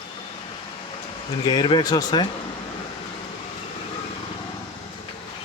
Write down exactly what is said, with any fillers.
దీనికి air bags వస్తాయి.